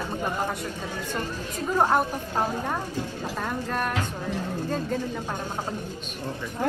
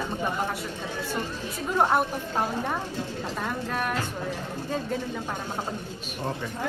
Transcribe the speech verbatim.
Magbabakasyon kami. So, siguro out of town lang, Batangas, or ganun lang para makapag-beach.